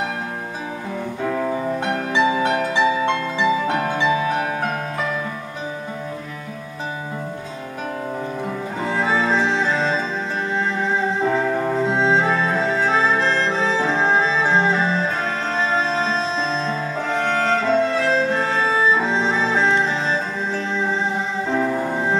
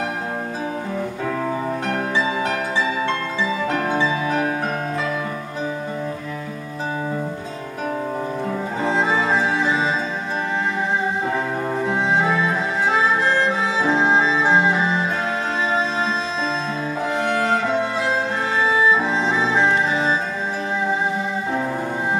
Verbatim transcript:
(no speech)